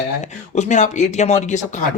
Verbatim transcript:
है, उसमें आप एटीएम और ये सब कहाँ